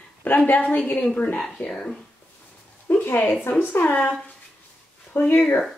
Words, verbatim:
but I'm definitely getting brunette here. Okay, so I'm just gonna pull here your